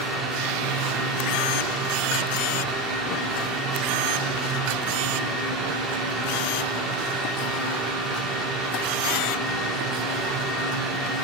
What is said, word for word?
(no speech)